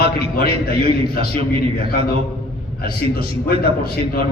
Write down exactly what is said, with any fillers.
Macri cuarenta y hoy la inflación viene viajando al ciento cincuenta por ciento anual.